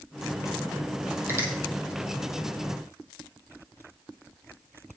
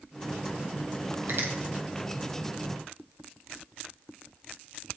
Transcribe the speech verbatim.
(no speech)